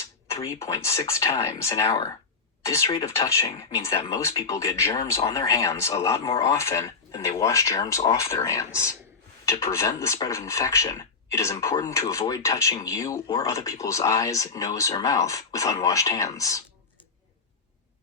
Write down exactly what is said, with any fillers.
three point six times an hour. This rate of touching means that most people get germs on their hands a lot more often than they wash germs off their hands. To prevent the spread of infection, it is important to avoid touching you or other people's eyes, nose, or mouth with unwashed hands.